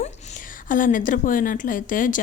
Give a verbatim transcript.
అలా నిద్రపోయినట్లయితే